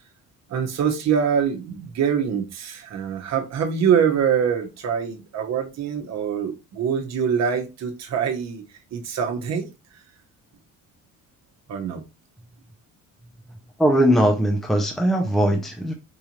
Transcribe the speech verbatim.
and social gatherings. Uh, have, have you ever tried aguardiente, or would you like to try it someday, or no? Probably not, man, because I avoid.